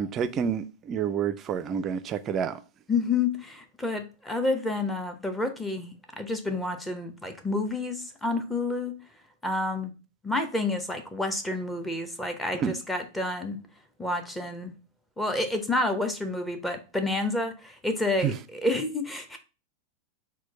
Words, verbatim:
I'm taking your word for it. I'm going to check it out. Mm-hmm. But other than uh, The Rookie, I've just been watching like movies on Hulu. Um, my thing is like Western movies. Like I just got done watching. Well, it, it's not a Western movie, but Bonanza. It's a.